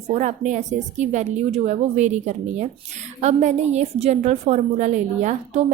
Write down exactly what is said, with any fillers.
Four आपने S S की value जो है वो वेरी करनी है। अब मैंने ये जनरल फार्मूला ले लिया, तो